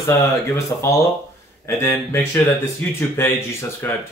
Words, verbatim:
Uh, give us a follow, and then make sure that this YouTube page you subscribe to.